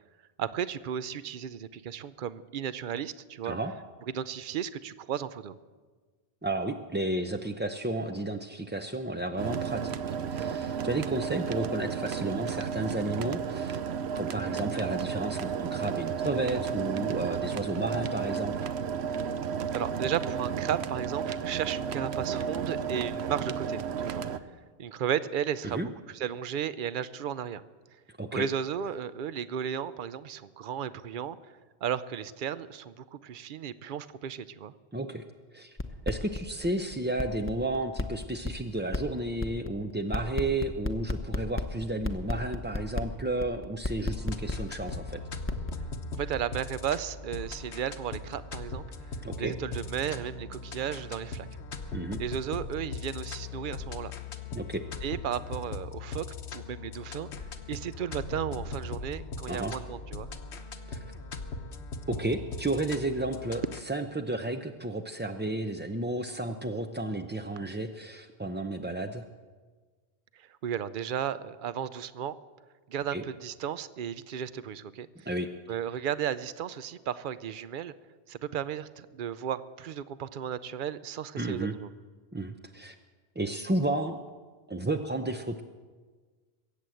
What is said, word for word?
Après, tu peux aussi utiliser des applications comme iNaturalist, tu vois? Comment? Pour identifier ce que tu croises en photo. Alors oui, les applications d'identification ont l'air vraiment pratiques. Tu as des conseils pour reconnaître facilement certains animaux, comme par exemple faire la différence entre un crabe et une crevette ou euh, des oiseaux marins par exemple? Alors déjà pour un crabe par exemple, cherche une carapace ronde et une marge de côté, toujours. Une crevette, elle, elle sera beaucoup Mhm. plus allongée et elle nage toujours en arrière. Ok, Pour les oiseaux, heu, eux, les goélands par exemple, ils sont grands et bruyants, alors que les sternes sont beaucoup plus fines et plongent pour pêcher, tu vois? ok. Est-ce que tu sais s'il y a des moments un petit peu spécifiques de la journée ou des marées où je pourrais voir plus d'animaux marins par exemple, ou c'est juste une question de chance en fait? En fait, à la mer est basse, heu, c'est idéal pour voir les crabes par exemple, Ok. les étoiles de mer et même les coquillages dans les flaques. Les Mhm. oiseaux, eux, ils viennent aussi se nourrir à ce moment-là. Ok. Et par rapport, heu, aux phoques ou même les dauphins, essaie tôt le matin ou en fin de journée quand il y a moins de Uhum. monde, tu vois? Ok, tu aurais des exemples simples de règles pour observer les animaux sans pour autant les déranger pendant mes balades? Oui, alors déjà, heu, avance doucement, garde Ok. un peu de distance et évite les gestes brusques, OK? Ah oui. Heu, regarder à distance aussi, parfois avec des jumelles, ça peut permettre de voir plus de comportements naturels sans stresser les animaux. Mhm. Mhm. Et souvent, on veut prendre des photos.